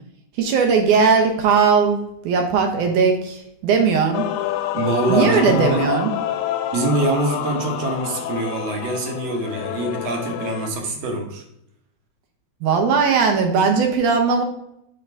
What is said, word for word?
Hiç öyle gel, kal, yapak, edek demiyorsun. Vallahi Niye öyle demiyorsun? bizim de yalnızlıktan çok canımız sıkılıyor vallahi. Gelsen iyi olur ya. İyi bir tatil planlasak süper olur. Vallahi yani bence planlama